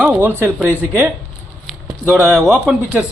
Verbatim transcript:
wholesale பிரைஸுக்கு இதோட open pictures